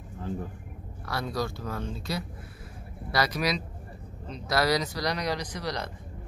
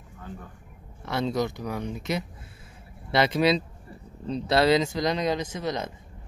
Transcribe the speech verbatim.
Angor. Angor tumanidagi. Dokument davengiz bilan olsa bo'ladi.